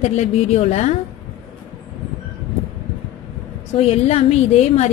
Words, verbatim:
தெரியல வீடியோல. சோ எல்லாமே இதே மாதிரி